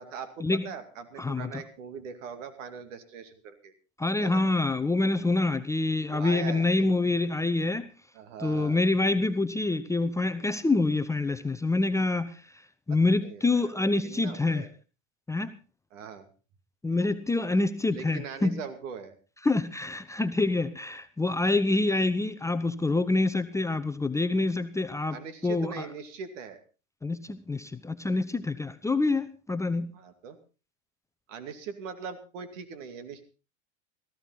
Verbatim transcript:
था। आपको पता है, लेकिन आपने हाँ पुराना एक बताओ। मूवी देखा होगा फाइनल डेस्टिनेशन करके, अरे याद है? हाँ, वो मैंने सुना कि वो अभी एक आया है। नई मूवी आई है। तो हाँ। मेरी वाइफ भी पूछी कि वो फाइ- कैसी मूवी है फाइनल डेस्टिनेशन। मैंने कहा पता नहीं मृत्यु यार, लेकिन ना अनिश्चित है। हैं? हाँ, मृत्यु अनिश्चित है। लेकिन आनी सबको है। ठीक है। वो आएगी ही आएगी, आप उसको रोक नहीं सकते, आप उसको देख नहीं सकते, आपको अनिश्चित नहीं, अ- निश्चित है। अनिश्चित निश्चित, अच्छा निश्चित है क्या, जो भी है पता नहीं। हाँ तो अनिश्चित मतलब कोई ठीक नहीं है, निश्चित